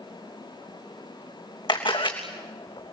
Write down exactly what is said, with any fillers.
(no speech)